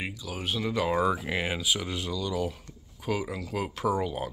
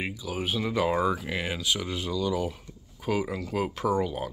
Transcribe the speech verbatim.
It glows in the dark, and so there's a little quote-unquote pearl on